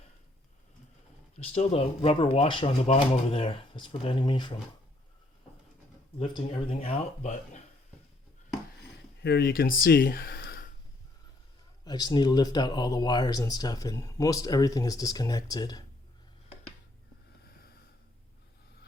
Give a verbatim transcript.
There's still the rubber washer on the bottom over there that's preventing me from lifting everything out, but here you can see I just need to lift out all the wires and stuff, and most everything is disconnected.